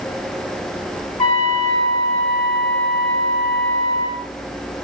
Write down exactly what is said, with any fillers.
(no speech)